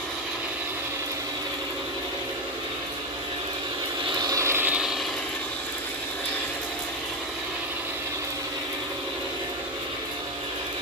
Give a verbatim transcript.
(no speech)